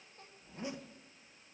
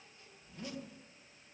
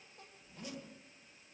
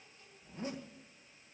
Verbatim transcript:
(no speech)